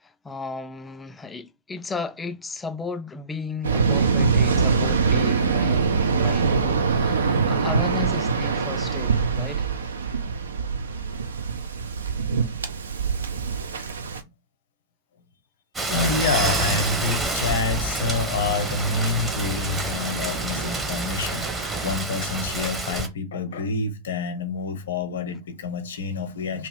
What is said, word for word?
um i- it's a it's about being perfect, it's about being kind right. A- awareness is the first step, right? Yeah, and big cats uh, are the main reason of misinformation. If one person shares five people believe, then move forward, it become a chain of reaction.